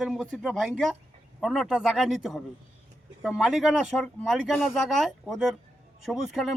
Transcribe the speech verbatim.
মসজিদটা ভাঙ্গা অন্য একটা জায়গায় নিতে হবে। তো মালিকানা সর মালিকানা জায়গায় ওদের সবুজ খানের